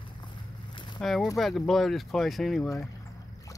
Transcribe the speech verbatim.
Alright, we're about to blow this place anyway.